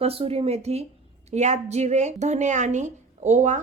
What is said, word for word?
कसुरी मेथी, यात जिरे, धने आणि ओवा